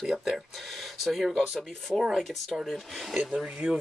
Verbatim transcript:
directly up there. So here we go. So before I get started in the review of